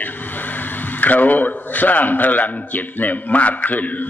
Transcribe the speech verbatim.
เขาสร้างพลังจิตเนี่ยมากขึ้น